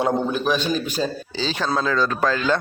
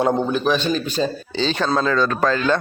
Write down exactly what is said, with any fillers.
বনাব বুলি কৈ আছিল পিছে এইখান মানে ৰ'দ পাই দিলা